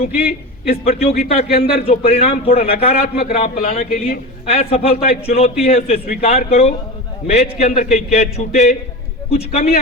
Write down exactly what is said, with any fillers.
क्योंकि इस प्रतियोगिता के अंदर जो परिणाम थोड़ा नकारात्मक रहा पलाना के लिए, असफलता एक चुनौती है, उसे स्वीकार करो। मैच के अंदर कई कैच छूटे, कुछ कमियां